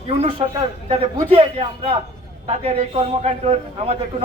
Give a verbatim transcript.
ইউনূস সরকার যাতে বুঝিয়ে যে আমরা তাদের এই কর্মকাণ্ড আমাদের কোনো